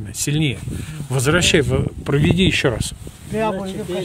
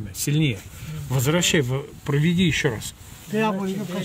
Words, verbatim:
Сильнее. Возвращай, проведи еще раз.